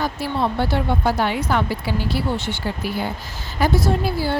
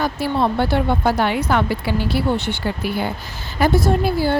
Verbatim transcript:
अपनी मोहब्बत और वफादारी साबित करने की कोशिश करती है। एपिसोड ने व्यूअर